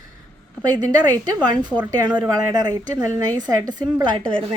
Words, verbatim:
അപ്പോൾ ഇതിൻ്റെ rate one forty ആണ് ഒരു വളയുടെ റേറ്റ്. നല്ല നൈസായിട്ട് സിമ്പിളായിട്ട് വരുന്ന